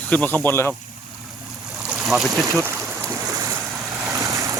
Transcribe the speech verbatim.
ขึ้นมาข้างบนเลยครับมาเป็นชุดๆ